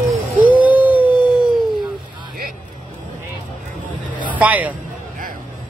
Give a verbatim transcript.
Fire.